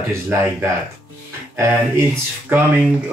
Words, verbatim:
It is like that, and it's coming